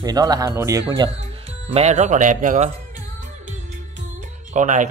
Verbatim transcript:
vì nó là hàng nội địa của Nhật. Mé rất là đẹp nha các bác. Con này